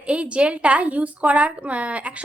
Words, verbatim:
এই জেলটা ইউজ করার এক